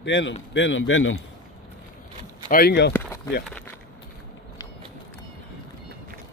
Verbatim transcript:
Bend them, bend them, bend them. Oh, you can go. Yeah.